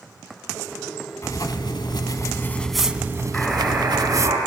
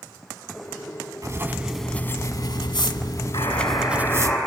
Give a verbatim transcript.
(no speech)